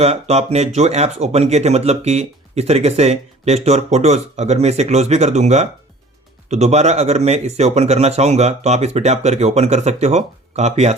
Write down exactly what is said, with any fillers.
तो आपने जो ऐप्स ओपन किए थे, मतलब कि इस तरीके से प्ले स्टोर फोटोज़, अगर मैं इसे क्लोज भी कर दूंगा तो दोबारा अगर मैं इसे ओपन करना चाहूँगा तो आप इस पर टैप करके ओपन कर सकते हो काफ़ी